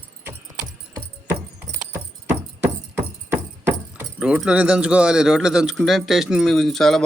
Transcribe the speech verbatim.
రోట్లోనే దంచుకోవాలి. రోట్లో దంచుకుంటే టేస్ట్ మీకు చాలా